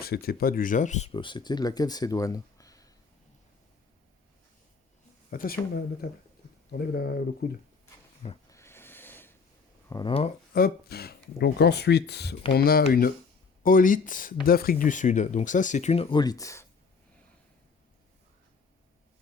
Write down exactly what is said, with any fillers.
c'était pas du Jaspe, c'était de la calcédoine. Attention, la, la table. Enlève la, le coude. Voilà. Voilà. Hop. Donc ensuite, on a une holite d'Afrique du Sud. Donc ça, c'est une holite.